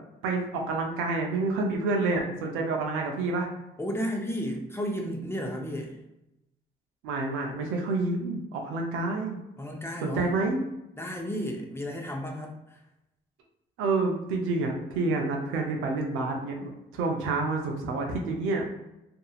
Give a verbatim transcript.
ไปออกกำลังกายอ่ะพี่ไม่ค่อยมีเพื่อนเลยอะสนใจไปออกกำลังกายกับพี่ปะโอ้ได้พี่เข้ายิมเนี่ยเหรอครับพี่ไม่ไม่ไม่ใช่เข้ายิมออกกำลังกายออกกำลังกายเหรอสนใจไหมได้พี่มีอะไรให้ทำบ้างครับเออจริงๆอ่ะพี่อะนัดเพื่อนที่ไปเล่นบาสเนี่ยช่วงเช้าวันศุกร์เสาร์อาทิตย์อย่างเงี้ย